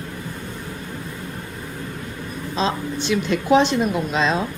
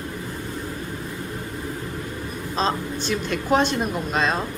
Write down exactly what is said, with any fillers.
아, 지금 데코 하시는 건가요?